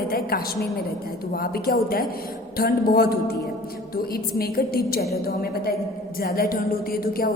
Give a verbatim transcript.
रहता है, कश्मीर में रहता है, तो वहाँ पे क्या होता है, ठंड बहुत होती है, तो it's make a tip chatter. तो हमें पता है ज़्यादा ठंड होती है तो क्या